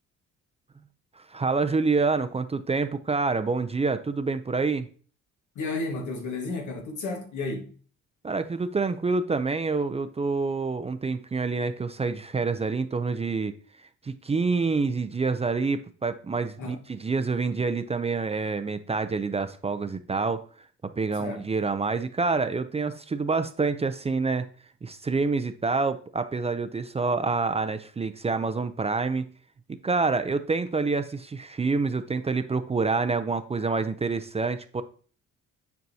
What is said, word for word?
Fala, Juliano, quanto tempo, cara? Bom dia, tudo bem por aí? E aí, Matheus, belezinha, cara? Tudo certo? E aí? Cara, aqui tudo tranquilo também. Eu, eu tô um tempinho ali, né, que eu saí de férias ali, em torno de, de quinze dias ali, pa- mais Ah, vinte dias eu vendi ali também é, metade ali das folgas e tal, pra pegar um certo. dinheiro a mais. E, cara, eu tenho assistido bastante, assim, né, streams e tal, apesar de eu ter só a, a Netflix e a Amazon Prime. E, cara, eu tento ali assistir filmes, eu tento ali procurar, né, alguma coisa mais interessante.